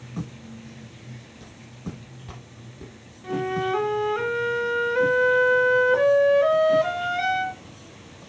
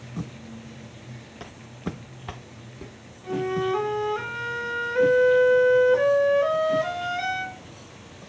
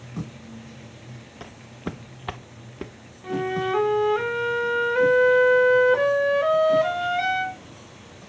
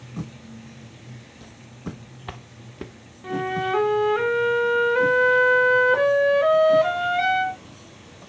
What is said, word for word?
(no speech)